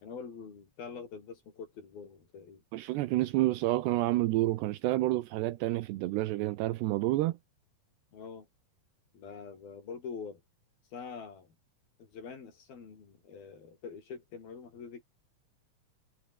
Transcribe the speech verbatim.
يعني هو بتاع الأخضر ده اسمه كورت الفورم تقريبا. مش فاكر كان اسمه ايه، بس اه كان هو عامل دوره، وكان اشتغل برضه في حاجات تانية في الدبلجة كده، انت عارف الموضوع ده؟ اه، ب- ب- برضو ساعة زمان أساسا. آه، فرق شركة المعلومة المحدودة دي